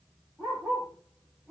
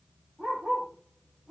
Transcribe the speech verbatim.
(no speech)